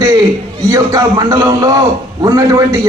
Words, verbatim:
ఈ యొక్క మండలంలో ఉన్నటువంటి